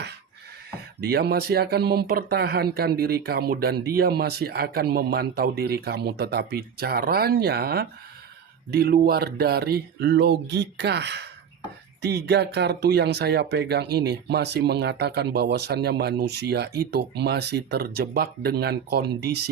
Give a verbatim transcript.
Dia masih akan mempertahankan diri kamu dan dia masih akan memantau diri kamu. Tetapi caranya di luar dari logika. Tiga kartu yang saya pegang ini masih mengatakan bahwasannya manusia itu masih terjebak dengan kondisi